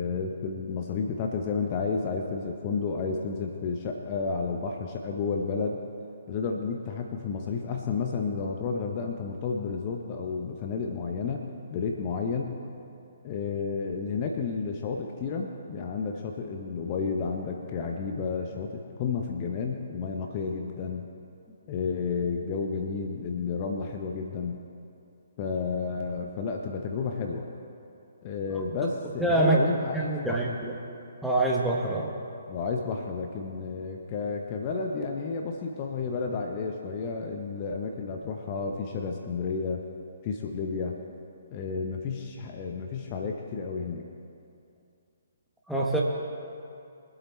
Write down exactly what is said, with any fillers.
المصاريف بتاعتك زي ما انت عايز عايز تنزل في فندق، عايز تنزل في شقه على البحر، شقه جوه البلد، بتقدر ليك تحكم في المصاريف احسن. مثلا لو هتروح الغردقه انت مرتبط بريزورت او بفنادق معينه بريت معين. آه، هناك الشواطئ كتيره، يعني عندك شاطئ الأبيض، عندك عجيبه، شواطئ قمه في الجمال، المياه نقيه جدا، آه، الجو جميل، الرمله حلوه جدا. ف... فلا تبقى تجربه حلوه. آه، بس في ده لو انت عايز اماكن يعني بحر. اه عايز بحر اه لو عايز بحر، لكن آه، ك... كبلد يعني هي بسيطة، هي بلد عائلية شوية. الأماكن اللي هتروحها في شارع اسكندرية، في سوق ليبيا. آه، مفيش ح- مفيش فعاليات كتير قوي هناك. اه فعلا.